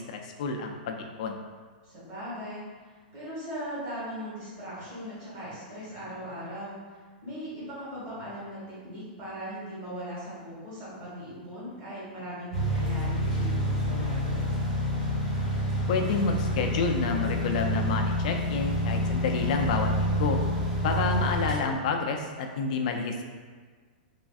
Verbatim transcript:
stressful ang pag-ipon. Sa bagay. Pero sa dami ng distraction at saka stress araw-araw, may iba ka pa bang alam na teknik para hindi mawala sa focus ang pag-iipon kahit maraming nangyayari? Pwedeng mag-schedule ng regular na money check-in kahit sandali lang bawat linggo para maalala ang progress at hindi malihis